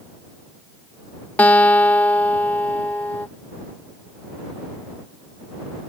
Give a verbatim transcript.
(no speech)